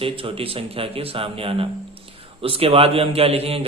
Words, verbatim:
से छोटी संख्या के सामने आना। उसके बाद भी हम क्या लिखेंगे,